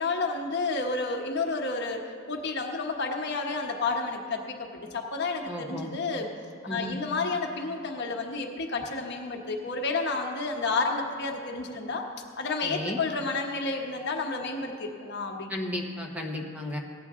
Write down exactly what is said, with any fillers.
நாள்ல வந்து ஒரு இன்னொரு ஒரு ஒரு போட்டியில வந்து ரொம்ப கடுமையாவே அந்த பாடம் எனக்கு கற்பிக்கப்பட்டுச்சு. அப்பதான் எனக்கு ஓஹோ! தெரிஞ்சது, அ ம்ஹ்ம். இந்த மாரியான பின்னூட்டங்கள்ல வந்து எப்படி கற்றல மேம்படுத்து இப்போ ஒரு வேள நான் வந்து அந்த ஆரம்பத்திலேயே அது தெரிஞ்சிருந்தா, அத நம்ம சரி. ஏத்துக்கொள்ற மனநிலை இருந்திருந்தா நம்மள மேம்படுத்தி இருக்கலாம் அப்படின்னு. கண்டிப்பா, கண்டிப்பாங்க.